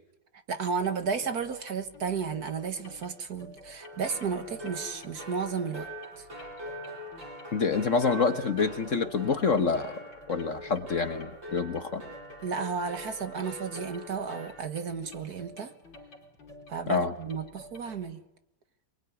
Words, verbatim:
لا، هو انا دايسه برضو في الحاجات التانية، يعني انا دايسه في الفاست فود. بس ما انا قلت لك مش مش معظم الوقت. انت انت معظم الوقت في البيت انت اللي بتطبخي ولا ولا حد يعني بيطبخ ولا؟ لا، هو على حسب انا فاضيه امتى او اجازه من شغلي امتى، فبدخل اه. المطبخ وبعمل.